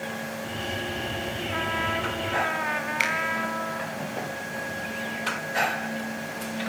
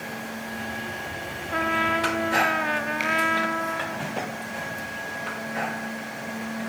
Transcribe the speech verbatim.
(no speech)